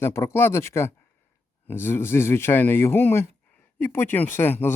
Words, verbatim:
Це прокладочка зі звичайної гуми. І потім все